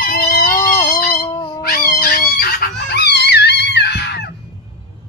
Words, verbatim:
(no speech)